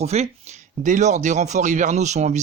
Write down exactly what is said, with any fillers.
catastropher. Dès lors, des renforts hivernaux sont envisagés